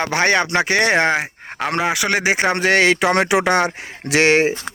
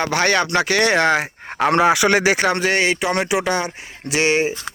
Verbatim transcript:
ভাই আপনাকে আমরা আসলে দেখলাম যে এই টমেটোটার যে